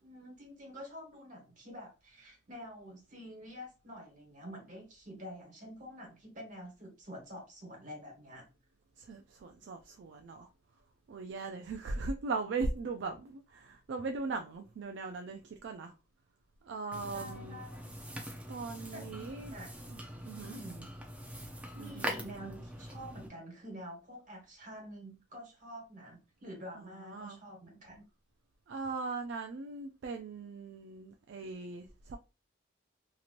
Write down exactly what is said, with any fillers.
อืมจริงๆก็ชอบดูหนังที่แบบแนวซีเรียสหน่อยอะไรเงี้ยเหมือนได้คิดอะอย่างเช่นพวกหนังที่เป็นแนวสืบสวนสอบสวนอะไรแบบเนี้ยสืบสวนสอบสวนเนาะโอ้ยแย่เลยเราไม่ดูแบบเราไม่ดูหนังแนวๆนั้นเลยคิดก่อนนะเอ่อตอนแต่นี้นะมีอีกแนวที่ชอบเหมือนกันคือแนวพวกแอคชั่นก็ชอบนะหรือดราม่าก็ชอบเหมือนกันเอ่องั้นเป็นเอสัก